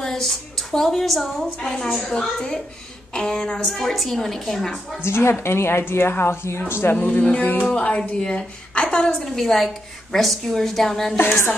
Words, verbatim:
I was twelve years old when I booked it, and I was fourteen when it came out. Did you have any idea how huge that movie would be? No idea. I thought it was going to be like Rescuers Down Under, some